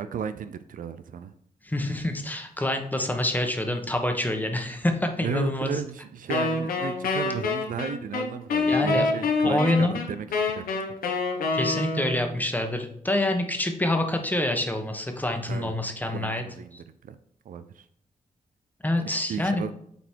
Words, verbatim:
client indirtiyorlar sana. Client'la sana şey açıyor değil mi? Tab açıyor yine. Evet, İnanılmaz. evet, ş- şey indirmek çıkarmadınız daha iyiydi anlamıyorum. Yani Şey o client oyunu çıkardık demek ki çıkartmışlar. kesinlikle öyle yapmışlardır. Da yani küçük bir hava katıyor ya şey olması. Client'ının Ha, olması kendine ait. donanımlı indirip falan olabilir. Evet yani Bilgisayar